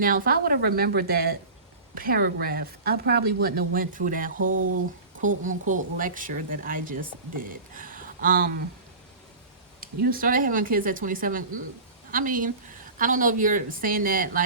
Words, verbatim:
Now, if I would have remembered that paragraph, I probably wouldn't have went through that whole quote-unquote lecture that I just did. Um, you started having kids at twenty-seven. I mean, I don't know if you're saying that like